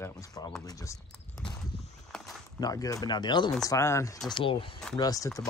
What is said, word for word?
That one's probably just not good, but now the other one's fine. Just a little rust at the bottom.